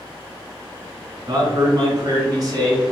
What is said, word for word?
God heard my prayer to be saved.